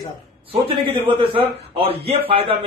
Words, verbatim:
सोचने की जरूरत है सर, और ये फायदा